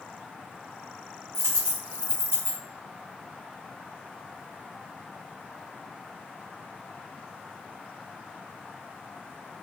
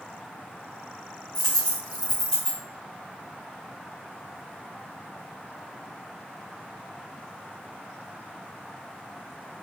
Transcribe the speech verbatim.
(no speech)